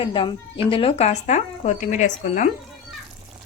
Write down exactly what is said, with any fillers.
వేద్దాం. ఇందులో కాస్త కొత్తిమీర వేసుకుందాం.